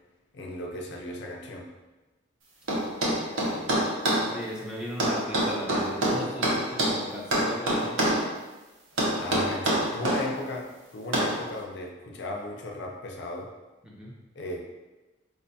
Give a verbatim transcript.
en lo que salió esa canción. Oye, se me vino una artista Hubo una época, hubo una época donde escuchaba mucho rap pesado. Uh-huh. Eh,